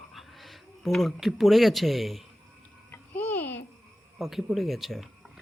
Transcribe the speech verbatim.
পুরো কি পড়ে গেছে? হ্যাঁ, পাখি পড়ে গেছে।